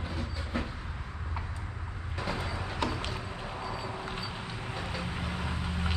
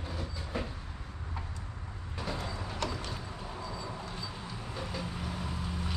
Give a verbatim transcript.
(no speech)